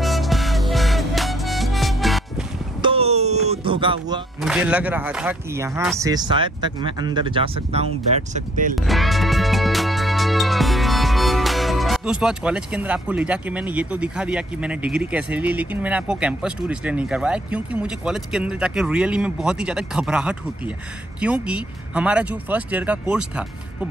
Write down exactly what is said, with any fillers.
तो धोखा हुआ। मुझे लग रहा था कि यहाँ से शायद तक मैं अंदर जा सकता हूँ, बैठ सकते। दोस्तों आज कॉलेज के अंदर आपको ले जाके मैंने ये तो दिखा दिया कि मैंने डिग्री कैसे ली, लेकिन मैंने आपको कैंपस टूर इसलिए नहीं करवाया क्योंकि मुझे कॉलेज के अंदर जाके रियली में बहुत ही ज़्यादा घबराहट होती है। क्योंकि हमारा जो फर्स्ट ईयर का कोर्स था वो